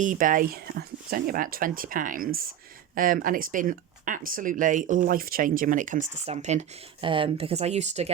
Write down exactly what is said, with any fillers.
eBay. It's only about twenty pounds, um, and it's been absolutely life-changing when it comes to stamping, um, because I used to get